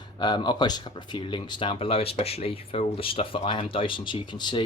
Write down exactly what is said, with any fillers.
Um, I'll post a couple of few links down below, especially for all the stuff that I am dosing, so you can see.